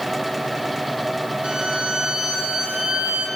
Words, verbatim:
(no speech)